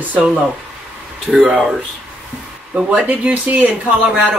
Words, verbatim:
So low. Two hours. But what did you see in Colorado